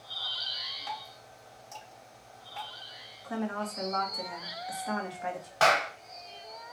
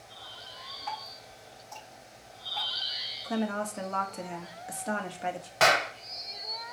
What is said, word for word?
Clement Austin looked at him, astonished by the